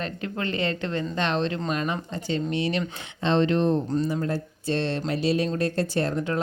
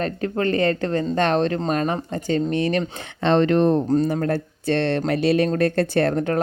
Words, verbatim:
അടിപൊളിയായിട്ട് വെന്ത ആ ഒരു മണം, ആ ചെമ്മീനും ആ ഒരു നമ്മുടെ മല്ലിയിലയും കൂടിയൊക്കെ ചേർന്നിട്ടുള്ള